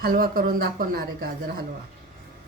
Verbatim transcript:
हलवा करून दाखवणार आहे, गाजर हलवा.